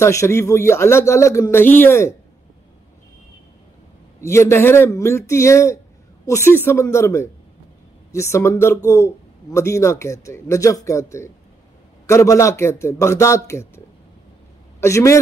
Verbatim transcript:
मक्ता शरीफ वो ये अलग अलग नहीं है, ये नहरें मिलती हैं उसी समंदर में जिस समंदर को मदीना कहते हैं, नजफ कहते हैं, करबला कहते हैं, बगदाद कहते हैं, अजमेर